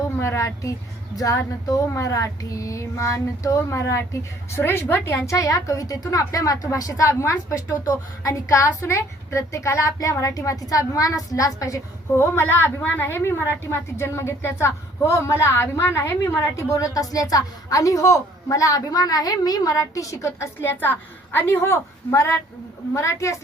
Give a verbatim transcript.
मराठी, जाणतो मराठी, मानतो मराठी. सुरेश भट यांच्या या कवितेतून आपल्या मातृभाषेचा अभिमान स्पष्ट होतो. आणि का असू नये, प्रत्येकाला आपल्या मराठी मातीचा अभिमान असलाच पाहिजे. हो, मला अभिमान आहे मी मराठी मातीत जन्म घेतल्याचा. हो, मला अभिमान आहे मी मराठी बोलत असल्याचा. आणि हो, मला अभिमान आहे मी मराठी शिकत असल्याचा. आणि हो, मरा मराठी